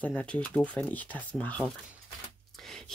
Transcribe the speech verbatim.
Dann natürlich doof, wenn ich das mache.